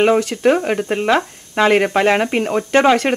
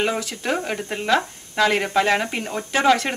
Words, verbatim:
വെള്ളം ഒഴിച്ചിട്ട് എടുത്തുള്ള നാളികേരപ്പാലാണ്. പിന്നെ ഒറ്റ പ്രാവശ്യം